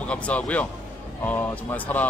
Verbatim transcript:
감사하고요. 어, 정말 사랑